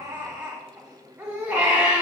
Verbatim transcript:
(no speech)